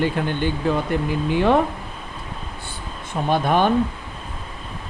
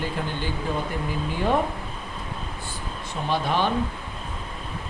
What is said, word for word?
এখানে লিখবে অতএব নির্ণীয় সমাধান